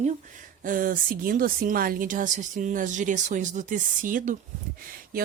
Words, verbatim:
uh, seguindo assim uma linha de raciocínio nas direções do tecido. E